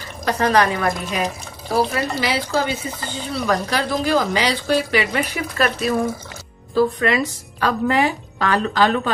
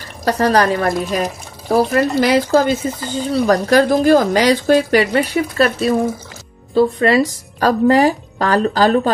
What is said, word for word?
पसंद आने वाली है। तो फ्रेंड्स मैं इसको अब इसी सिचुएशन में बंद कर दूंगी और मैं इसको एक प्लेट में शिफ्ट करती हूँ। तो फ्रेंड्स अब मैं आलू आलू